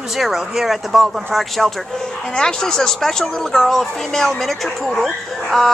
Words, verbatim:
Zero here at the Baldwin Park Shelter. And actually it's a special little girl, a female miniature poodle. Uh,